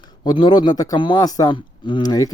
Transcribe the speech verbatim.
однородна така маса,